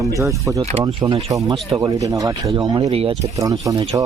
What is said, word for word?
તમે જોઈ શકો છો ત્રણસો ને છ મસ્ત ક્વોલિટીના ગાંઠિયા જોવા મળી રહ્યા છે. ત્રણસો ને છ